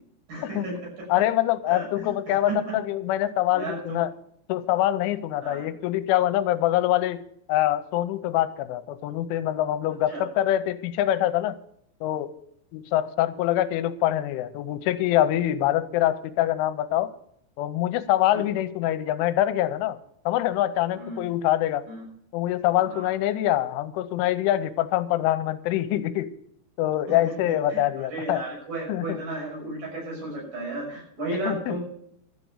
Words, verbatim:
अरे मतलब अ, तुमको क्या बता, मतलब ये मैंने सवाल भी सुना, तो सवाल नहीं सुना था एक्चुअली। क्या हुआ ना, मैं बगल वाले अ, सोनू से बात कर रहा था, सोनू से मतलब हम लोग गपशप कर रहे थे, पीछे बैठा था ना। तो सर सर को लगा कि ये लोग पढ़ नहीं रहे, तो पूछे कि अभी भारत के राष्ट्रपिता का नाम बताओ। तो मुझे सवाल भी नहीं सुनाई दिया, मैं डर गया था ना, समझ रहे हो ना, अचानक से कोई उठा देगा। तो मुझे सवाल सुनाई नहीं दिया, हमको सुनाई दिया कि प्रथम प्रधानमंत्री। तो ऐसे बता दिया अरे था। यार, कोई कोई इतना उल्टा कैसे सोच सकता है यार। वही ना तुम